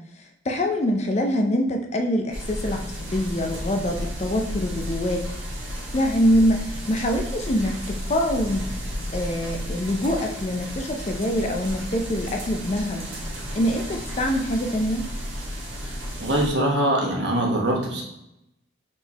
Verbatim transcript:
تحاول من خلالها إن أنت تقلل إحساس العصبية، الغضب، التوتر اللي جواك. يعني ما ما حاولتش إنك تقاوم آآ لجوءك لإنك تشرب سجاير أو إنك تاكل الأكل بنهم، إن أنت تستعمل حاجة تانية؟ والله بصراحة يعني أنا جرّبت بص